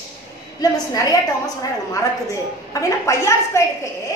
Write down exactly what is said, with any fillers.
இல்ல மிஸ் நிறைய டேர்ம் சொன்னா எனக்கு மறக்குது அப்படின்னா பை ஆர் ஸ்கொயருக்கு